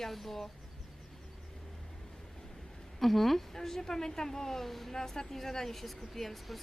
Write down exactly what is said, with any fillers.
albo... Mhm. Ja już nie pamiętam, bo na ostatnim zadaniu się skupiłem z